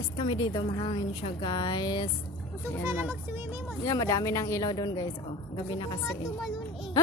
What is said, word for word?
Kami dito, mahangin siya guys. Gusto ko sana mag-swimming mo. Yeah, madami ng ilaw doon guys. Oh, gabi na kasi.